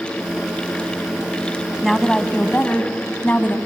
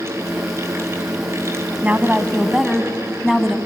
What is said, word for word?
Now that I feel better, now that it